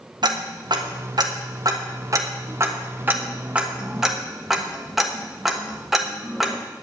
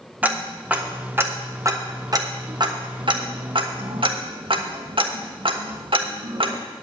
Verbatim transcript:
(no speech)